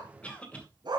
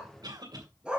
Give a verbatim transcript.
(no speech)